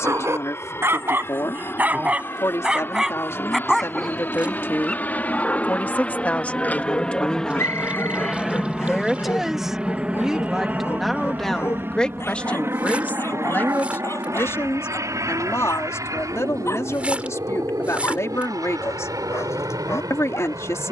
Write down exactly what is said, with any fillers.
two hundred fifty-four, forty-seven thousand seven hundred thirty-two, forty-six thousand eight hundred twenty-nine. There it is. You'd like to narrow down the great question of race, language, traditions, and laws to a little miserable dispute about labor and wages. Every inch you see